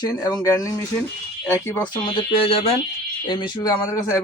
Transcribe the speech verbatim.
Machine এবং grinding machine একই বক্সের মধ্যে পেয়ে যাবেন। এই মেশিনগুলো আমাদের কাছে